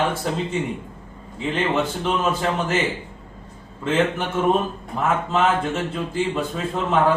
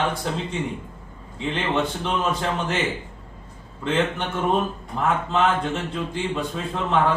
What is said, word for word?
समितीने गेले वर्ष दोन वर्षामध्ये प्रयत्न करून महात्मा जगज्योती बसवेश्वर महाराज